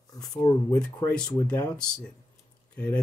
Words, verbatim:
are forward with Christ without sin. Okay, that's